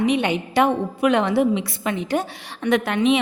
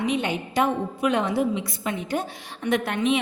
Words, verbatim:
தண்ணி லைட்டாக உப்பில் வந்து மிக்ஸ் பண்ணிவிட்டு அந்த தண்ணியை